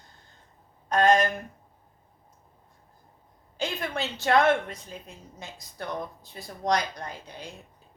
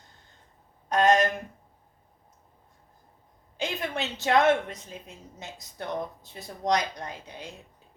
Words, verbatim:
Um, even when Jo was living next door, she was a white lady,